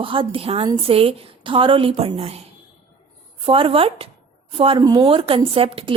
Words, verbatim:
बहुत ध्यान से थॉरोली पढ़ना है। For what? For more concept